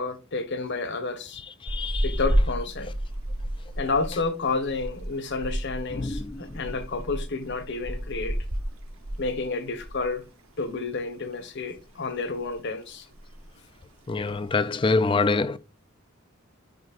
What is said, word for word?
uh, taken by others without consent, and also causing misunderstandings, and the couples did not even create, making it difficult to build the intimacy on their own terms. Yeah, that's where modern